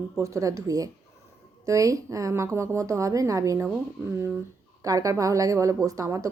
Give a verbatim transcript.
পোস্তটা ধুয়ে। তো এই মাখো মাখো মতো হবে, নামিয়ে নেবো। কার কার ভালো লাগে বলো পোস্ত, আমার তো